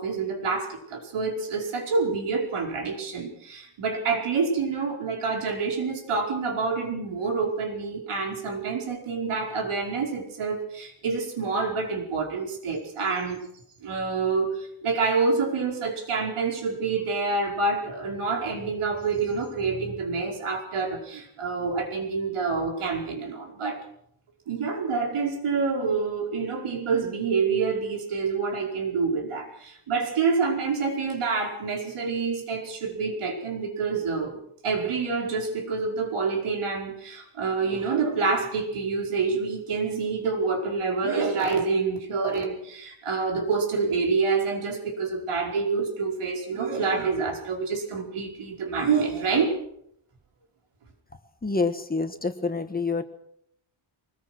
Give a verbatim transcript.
using the plastic cup. So it's uh, such a weird contradiction. But at least, you know, like our generation is talking about it more openly. And sometimes I think that awareness itself is a small but important steps. And uh, like I also feel such campaigns should be there, but uh, not ending up with, you know, creating the mess after uh, attending the campaign and all. But yeah, that is the uh, you know people's behavior these days. What I can do with that, but still sometimes I feel that necessary steps should be taken because uh, every year, just because of the polythene and uh, you know the plastic usage, we can see the water level is rising here in uh, the coastal areas, and just because of that, they used to face you know flood disaster, which is completely the man-made, right? Yes, yes, definitely. You're